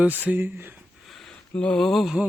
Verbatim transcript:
See, Lord.